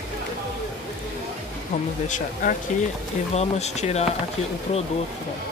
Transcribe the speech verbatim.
Vamos deixar aqui e vamos tirar aqui o produto, ó.